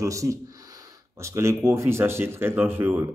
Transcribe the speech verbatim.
aussi. Parce que les cours, ça c'est très dangereux.